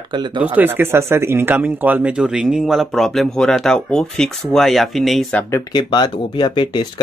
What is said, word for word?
कर लेता हूं। दोस्तों इसके साथ साथ इनकमिंग कॉल में जो रिंगिंग वाला प्रॉब्लम हो रहा था वो फिक्स हुआ या फिर नहीं इस अपडेट के बाद, वो भी आप टेस्ट